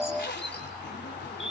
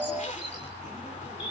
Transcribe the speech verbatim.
(no speech)